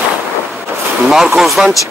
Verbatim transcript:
Narkozdan çık.